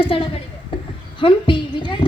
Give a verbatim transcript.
ಸ್ಥಳಗಳಿವೆ. ಹಂಪಿ, ವಿಜಯ